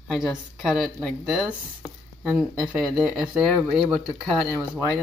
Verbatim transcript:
I just cut it like this, and if, it, if they're able to cut and it was white